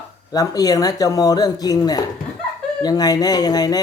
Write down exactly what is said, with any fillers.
ลำเอียงนะจม.เรื่องจริงเนี่ยยังไงแน่ยังไงแน่